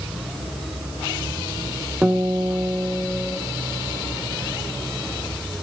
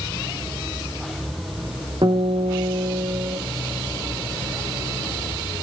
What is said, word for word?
(no speech)